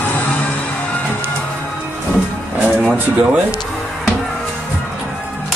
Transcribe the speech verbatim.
And once you go in,